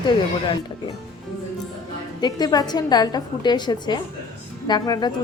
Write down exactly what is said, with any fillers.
দেবো ডালটাকে। দেখতে পাচ্ছেন ডালটা ফুটে এসেছে, ঢাকনাটা